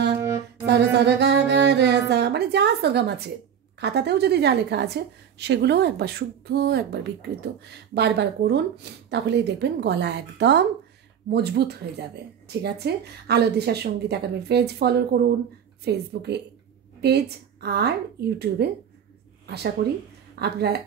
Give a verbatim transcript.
সারে সারে গা গা রে সা, মানে যা সরগম আছে খাতাতেও যদি যা লেখা আছে সেগুলোও একবার শুদ্ধ একবার বিকৃত বারবার করুন, তাহলেই দেখবেন গলা একদম মজবুত হয়ে যাবে। ঠিক আছে, আলো দিশার সঙ্গীত একাডেমি পেজ ফলো করুন, ফেসবুকে পেজ আর ইউটিউবে। আশা করি আপনারা